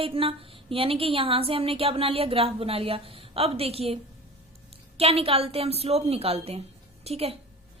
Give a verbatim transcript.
इतना, यानी कि यहां से हमने क्या बना लिया, ग्राफ बना लिया। अब देखिए क्या निकालते हैं हम, स्लोप निकालते हैं। ठीक है,